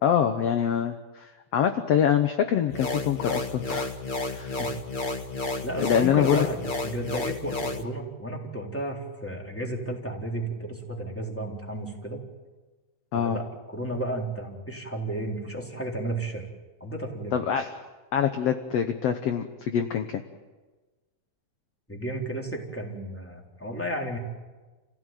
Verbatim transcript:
آه، يعني عملت التقليد أنا مش فاكر إن كان في كونكر أصلًا. لأ لإن أنا الكونكر باقول لك ده ده ده جه في وقت الكورونا، وأنا كنت وقتها في أجازة تالتة إعدادي، كنت لسه واخد الأجازة بقى متحمس وكده. آه. فلأ الكورونا بقى أنت ما فيش حد إيه، ما فيش أصلًا حاجة تعملها في الشارع، قضيتها في البيت طب بقى. أع أعلى كيلات جبتها في كام في game كان كام؟ الجيم كلاسيك كان والله يعني